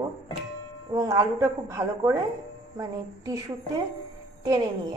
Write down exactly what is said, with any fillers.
এবং আলুটা খুব ভালো করে মানে টিস্যুতে টেনে নিয়ে